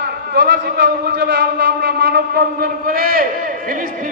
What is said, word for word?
গলাচিপা উপজেলায় আল্লাহ আমরা মানববন্ধন করে ফিলিস্তিন